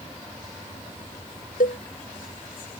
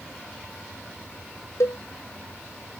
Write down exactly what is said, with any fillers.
(no speech)